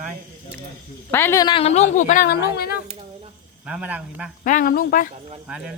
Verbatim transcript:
ไปเรือนั่งน้ำลุงผูไปนั่งน้ำลุงเลยเนาะมามานั่งพี่มาไปนั่งน้ำลุงไปมาเร็ว